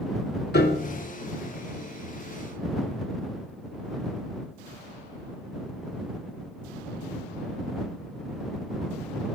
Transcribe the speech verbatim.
(no speech)